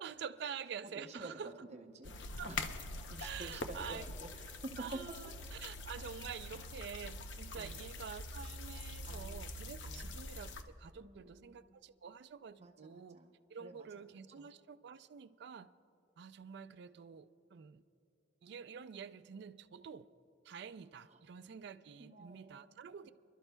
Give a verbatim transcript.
아 적당하게 한 네 하세요. 시간 것 같은데 왠지. 네 시간일 것 아이고. 같고. 아 정말 이렇게 진짜 일과 삶에서 그래도 지금이라도 이제 가족들도 생각하시고 하셔 맞아, 가지고 맞아. 이런 그래 맞아. 거를 맞아. 개선하시려고 하시니까 아 정말 그래도 좀 이 이런 이야기를 듣는 저도 '다행이다.' 이런 생각이 듭니다. 어. 잘하고 계